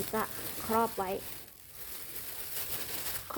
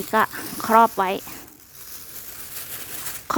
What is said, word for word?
ก็ครอบไว้